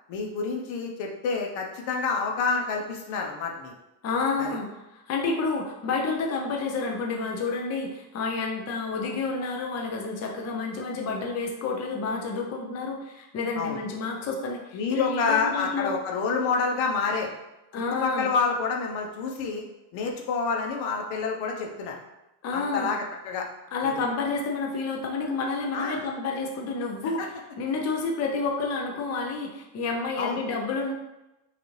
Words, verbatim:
మీ గురించి చెప్తే ఖచ్చితంగా అవగాహన కల్పిస్తున్నారనమాట మీకు. ఆ! అది. అంటే ఇప్పుడు బయటోళ్ళతో కంపేర్ చేశారనుకోండి, వాళ్ళు చూడండి ఆహ్, ఎంత ఒదిగి ఉన్నారు. వాళ్ళకసలు చక్కగా మంచి మంచి బట్టలు వేసుకోవట్లేదు. బా చదువుకుంటున్నారు. లేదంటే అవును. మంచి మార్క్స్ వస్తున్నాయి. ఇలా మీరొక ఏదో ఒక అక్కడ దాంట్లో ఒక రోల్ మోడల్‌గా మారారు. ఆ! చుట్టుపక్కల వాళ్ళు కూడా మిమ్మల్ని చూసి నేర్చుకోవాలని వాళ్ళ పిల్లలు కూడా చెప్తున్నారు. ఆ! అంతలాగా చక్కగా అలా మీరు కంపేర్ చేస్తే మనం ఫీల్ అవుతామని ఇంక మనల్ని ఆ! మనమే కంపేర్ చేసుకుంటూ, నువ్వు నిన్ను చూసి ప్రతి ఒక్కళ్ళు అనుకోవాలి. ఈ అమ్మాయి అవును. ఎన్ని డబ్బులు